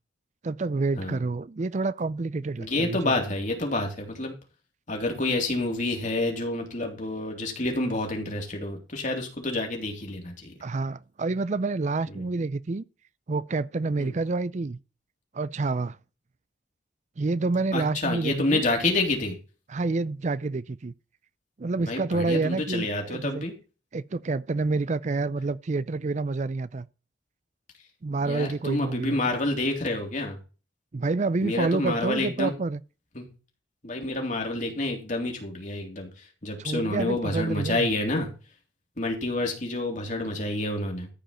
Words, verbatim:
तब तक वेट हाँ करो, ये थोड़ा कॉम्प्लिकेटेड लगता ये है तो मुझे। बात है, ये तो बात है मतलब अगर कोई ऐसी मूवी है जो मतलब जिसके लिए तुम बहुत इंटरेस्टेड हो तो शायद उसको तो जाके देख ही लेना चाहिए। हाँ, अभी मतलब मैंने लास्ट हम्म, मूवी देखी थी, वो कैप्टन हम्म। अमेरिका जो आई थी, और छावा, ये दो मैंने लास्ट अच्छा, मूवी ये देखी तुमने थी। जाके ही देखी थी? हाँ, ये जाके देखी थी। मतलब भाई इसका थोड़ा बढ़िया, ये है तुम ना तो कि चले आते हो तब जैसे, भी। एक तो कैप्टन अमेरिका का यार मतलब थिएटर के बिना मजा नहीं आता, मार्वल यार की कोई तुम अभी मूवी भी हो। मार्वल देख रहे हो क्या? भाई मैं अभी भी मेरा तो फॉलो करता हूँ मार्वल उसे एकदम प्रॉपर। हम्म, भाई मेरा मार्वल देखना एकदम ही छूट गया एकदम। जब से छूट गया, उन्होंने अभी वो भसड़ पसंद नहीं है। मचाई है ना, मल्टीवर्स की जो भसड़ मचाई है उन्होंने।